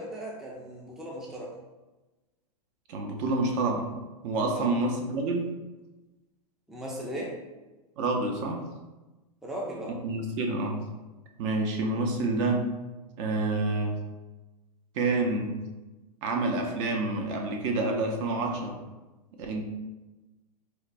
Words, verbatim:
ده كان بطولة مشتركة. كان بطولة مشتركة. هو أصلا اه. ممثل راجل. ممثل ايه؟ راجل صح؟ راجل اه. ممثلة اه. ماشي، الممثل ده آه كان عمل أفلام قبل كده قبل ألفين وعشرة